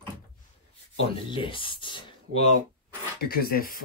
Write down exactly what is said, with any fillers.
on the list? Well, because they're